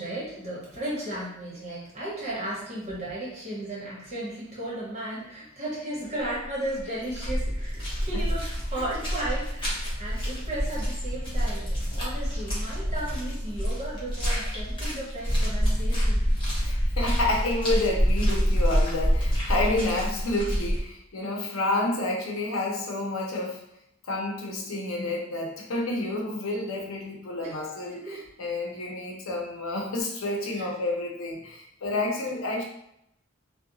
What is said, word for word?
right? The French language. Like, I tried asking for directions and accidentally told a man that his grandmother's delicious. He looked horrified and impressed at the same time. Honestly, my tongue needs yoga before attempting the French pronunciation. I would agree with you on that. I mean, absolutely. You know, France actually has so much of tongue twisting in it that you will definitely pull a muscle and you need some uh, stretching of everything. But actually,